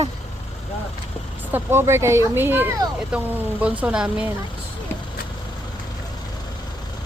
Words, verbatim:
Stop over kay umihi itong bunso namin.